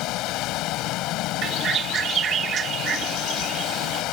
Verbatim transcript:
(no speech)